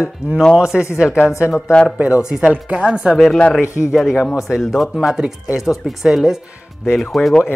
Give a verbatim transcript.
No sé si se alcanza a notar, pero sí se alcanza a ver la rejilla, digamos, el dot matrix, estos píxeles del juego